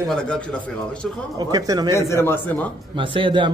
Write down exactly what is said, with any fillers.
על הגג של הפרארי שלך. או קפטן אמריקה. כן, זה למעשה מה? מעשה ידי